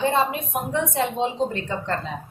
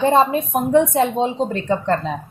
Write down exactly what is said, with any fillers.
अगर आपने fungal cell wall को ब्रेकअप करना है